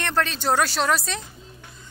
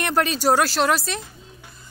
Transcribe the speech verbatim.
हैं बड़ी जोरों शोरों से।